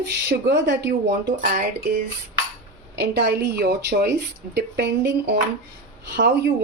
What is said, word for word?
Sugar that you want to add is entirely your choice, depending on how you